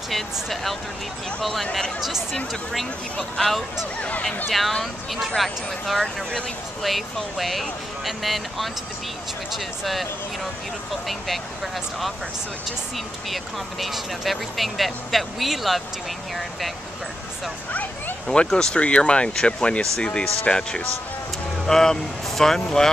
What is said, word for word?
kids to elderly people, and that it just seemed to bring people out and down interacting with art in a really playful way, and then onto the beach, which is a you know a beautiful thing Vancouver has to offer. So it just seemed to be a combination of everything that that we love doing here in Vancouver. So and what goes through your mind, Chip, when you see these statues? Um, fun, loud.